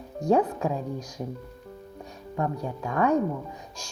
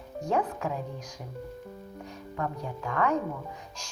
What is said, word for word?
яскравішим. Пам'ятаймо, що